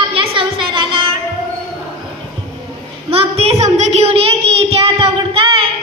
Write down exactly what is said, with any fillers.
आपल्या संसाराला. मग ते समज घेऊन ये की त्यात अवघड काय.